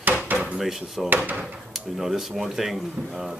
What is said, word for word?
information. So, you know, this is one thing uh,